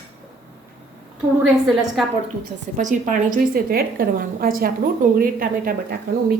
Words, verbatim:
થોડું રહેશે, લચકા પડતું થશે, પછી પાણી જોઈશે તો એડ કરવાનું. આ છે આપણું ડુંગળી ટામેટા બટાકાનું મિક્સ.